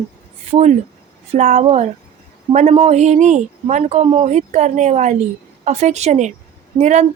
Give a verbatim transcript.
full, flower, Manmohini, मन को मोहित करने वाली, अफेक्शनेट, निरंतर